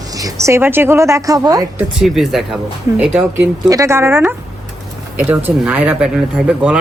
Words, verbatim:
So এবার যেগুলো দেখাবো একটা থ্রি পিস দেখাবো। এটাও কিন্তু এটা গারারা না, এটা হচ্ছে নাইরা প্যাটার্নে থাকবে, গলা